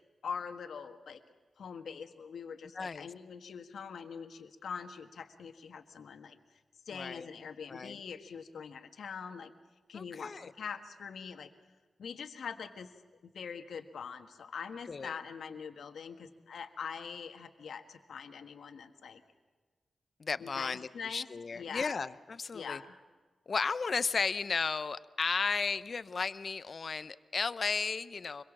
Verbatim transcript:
our little, like, home base where we were just like I Nice. knew when she was home, I knew when she was gone, she would text me if she had someone, like, staying as Right, an Airbnb, right. if she was going out of town, like, "Can you watch Okay. the cats for me?" Like, we just had, like, this very good bond, so I miss Good. that in my new building 'cause I I have yet to find anyone that's, like That bond nice, that you nice. share. Yeah. Yeah, absolutely. Yeah. Well, I wanna say, you know, I you have liked me on LA, you know